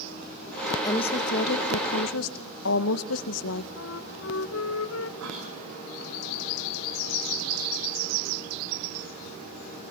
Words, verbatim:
Elsa thought it by contrast almost businesslike.